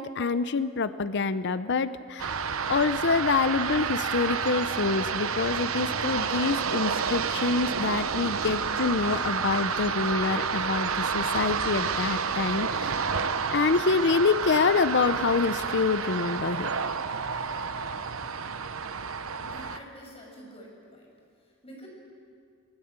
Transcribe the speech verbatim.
ancient propaganda, but also a valuable historical source because it is through these inscriptions that we get to know about the ruler, about the society at that time, and he really cared about how history would remember him. That is such a good point. Because